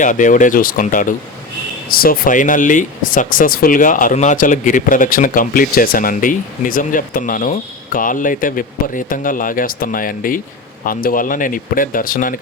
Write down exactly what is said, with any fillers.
ఆ దేవుడే చూసుకుంటాడు. సో ఫైనల్లీ సక్సెస్ఫుల్గా అరుణాచల్ గిరి ప్రదక్షిణ కంప్లీట్ చేశానండి. నిజం చెప్తున్నాను, కాళ్ళు అయితే విపరీతంగా లాగేస్తున్నాయండి. అందువల్ల నేను ఇప్పుడే దర్శనానికి